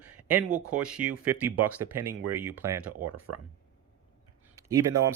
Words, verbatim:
and will cost you fifty bucks depending where you plan to order from. Even though I'm